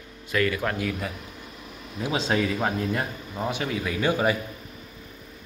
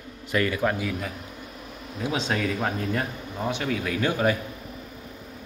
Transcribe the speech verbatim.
Xì này các bạn nhìn này, nếu mà xì thì các bạn nhìn nhá, nó sẽ bị rỉ nước ở đây.